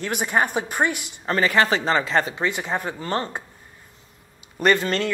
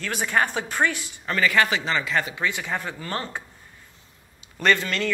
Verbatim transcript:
He was a Catholic priest. I mean, a Catholic, not a Catholic priest, a Catholic monk. Lived many years